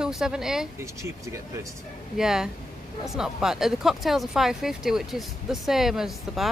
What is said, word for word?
two seventy. It's cheaper to get pissed. Yeah, that's not bad. Uh, the cocktails are five fifty, which is the same as the bar.